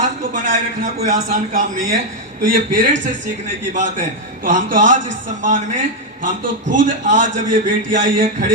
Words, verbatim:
आज को बनाए रखना कोई आसान काम नहीं है, तो ये पेरेंट्स से सीखने की बात है। तो हम तो आज इस सम्मान में हम तो खुद आज जब ये बेटी आई है खड़े